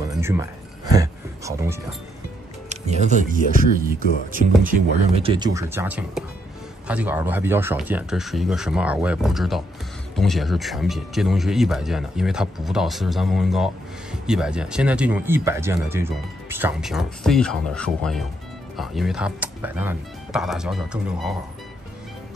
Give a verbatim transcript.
有人去买，嘿，好东西啊！年份也是一个清中期，我认为这就是嘉庆啊。它这个耳朵还比较少见，这是一个什么耳我也不知道。东西也是全品，这东西是一百件的，因为它不到四十三公分高，一百件。现在这种一百件的这种掌瓶非常的受欢迎啊，因为它摆在那里大大小小正正好好。